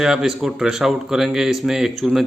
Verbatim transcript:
आप इसको trace out करेंगे, इसमें एक्चुअल में